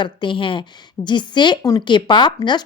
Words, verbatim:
करते हैं, जिससे उनके पाप नष्ट